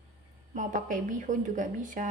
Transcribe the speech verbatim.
Mau pakai bihun juga bisa.